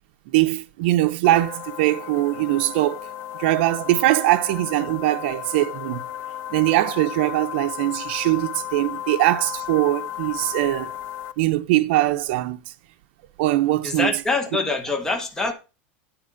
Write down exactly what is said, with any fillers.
They, f- you know, flagged the vehicle, you know, stop drivers. They first asked if he's an Uber guy. He said no. Then they asked for his driver's license. He showed it to them. They asked for his, uh, you know, papers and or and Is whatnot. that that's not their job? That's that